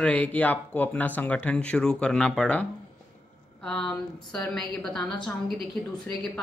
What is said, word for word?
रहे कि आपको अपना संगठन शुरू करना पड़ा? आ, सर मैं ये बताना चाहूँगी, देखिए दूसरे के